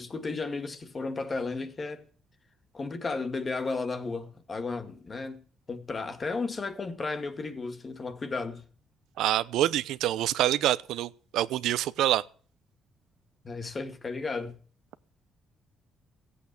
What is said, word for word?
escutei de amigos que foram pra Tailândia que é complicado beber água lá da rua. Água, né? Comprar. Até onde você vai comprar é meio perigoso, tem que tomar cuidado. Ah, boa dica então. Eu vou ficar ligado quando eu- algum dia eu for pra lá. É isso aí, fica ligado.